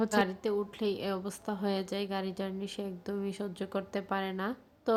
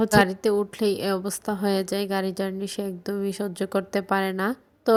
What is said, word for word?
গাড়িতে উঠলেই এই অবস্থা হয়ে যায়, গাড়ি জার্নি সে একদমই সহ্য করতে পারে না। তো